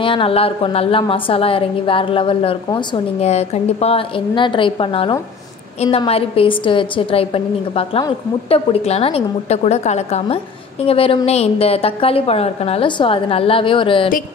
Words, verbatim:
நல்லா இருக்கும், நல்லா மசாலா இறங்கி வேறு லெவலில் இருக்கும். ஸோ நீங்கள் கண்டிப்பாக என்ன ட்ரை பண்ணாலும் இந்த மாதிரி பேஸ்ட்டு வச்சு ட்ரை பண்ணி நீங்கள் பார்க்கலாம். உங்களுக்கு முட்டை பிடிக்கலன்னா நீங்கள் முட்டை கூட கலக்காமல் நீங்கள் வெறும்னே இந்த தக்காளி பழம் இருக்கனால ஸோ அது நல்லாவே ஒரு திக்